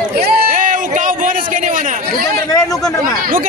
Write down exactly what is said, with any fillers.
ए उ cow bonus के नहीं वाना लुकन रे लुकन रे